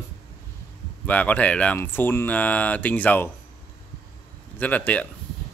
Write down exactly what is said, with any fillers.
và có thể làm phun uh, tinh dầu rất là tiện.